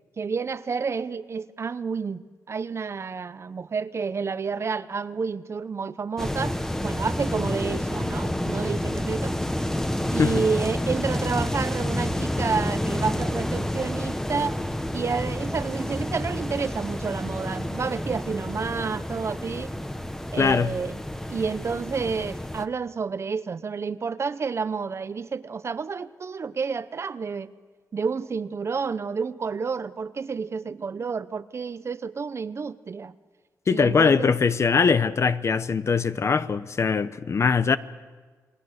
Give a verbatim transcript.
que viene a ser, es, es Anne Win. Hay una mujer que es en la vida real, Anne Wintour, muy famosa, bueno, hace como de ella, ¿no? Y eh, entra a trabajar una chica que va a ser recepcionista, y a esa recepcionista no le interesa mucho la moda, va vestida así nomás, todo así. Claro. Eh, y entonces hablan sobre eso, sobre la importancia de la moda, y dice, o sea, vos sabés todo lo que hay detrás de, de un cinturón o de un color, por qué se eligió ese color, por qué hizo eso, toda una industria. Sí, tal cual, hay profesionales atrás que hacen todo ese trabajo, o sea, más allá